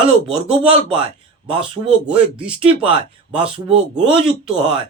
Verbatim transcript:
ভালো বর্গবল পায় বা শুভ গ্রহের দৃষ্টি পায় বা শুভ গ্রহযুক্ত হয়